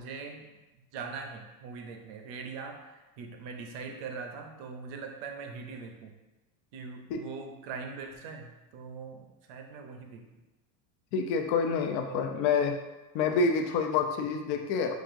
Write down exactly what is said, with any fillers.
मुझे जाना है मूवी देखने, रेड या हिट, मैं डिसाइड कर रहा था, तो मुझे लगता है मैं हिट ही देखूं कि वो क्राइम बेस्ड है, तो शायद मैं वही देखूं। ठीक है, कोई नहीं, अपन मैं मैं भी थोड़ी बहुत सीरीज देख के